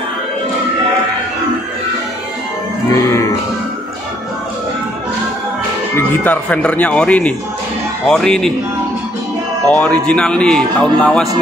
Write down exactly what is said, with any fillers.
Nih. Ini gitar Fendernya ori nih. Ori nih. Original nih, tahun lawas nih.